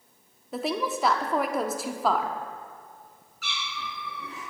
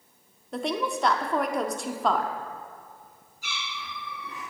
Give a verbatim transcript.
The thing will stop before it goes too far.